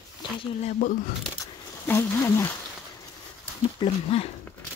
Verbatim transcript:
Trái dưa leo bự. Đây nữa là núp lùm ha.